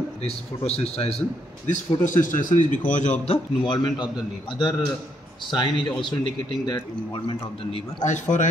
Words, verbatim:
this photosensitization. This photosensitization is because of the involvement of the liver. Other sign is also indicating that involvement of the liver. As far as